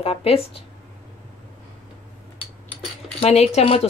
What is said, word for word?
का पेस्ट मैंने एक चम्मच